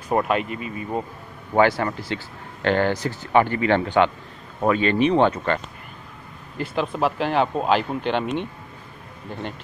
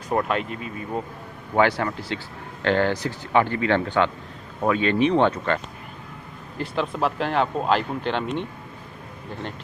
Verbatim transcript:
एक सौ अट्ठाईस G B Vivo Y seventy six six आठ जी बी रैम के साथ, और ये न्यू आ चुका है। इस तरफ से बात करें आपको आईफोन तेरह मिनी देखने